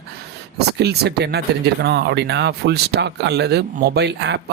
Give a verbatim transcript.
skill set என்ன தெரிஞ்சிருக்கணும் அப்படின்னா, ஃபுல் ஸ்டாக் அல்லது மொபைல் ஆப்